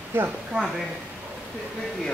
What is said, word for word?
Yeah. Come on, baby. Good deal.